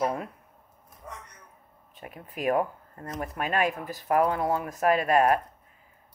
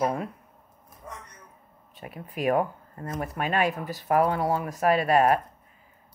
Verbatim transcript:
bone. Which I can feel. And then with my knife, I'm just following along the side of that.